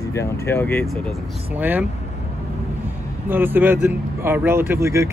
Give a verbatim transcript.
Down tailgate so it doesn't slam. Notice the bed's in uh, relatively good